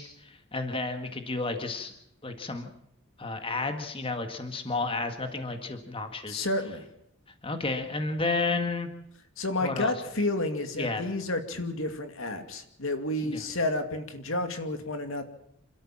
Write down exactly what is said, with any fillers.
and then we could do like just like some uh, ads, you know, like some small ads, nothing like too obnoxious. Certainly. Okay, and then. So my gut else? feeling is that yeah. these are two different apps that we yeah. set up in conjunction with one another.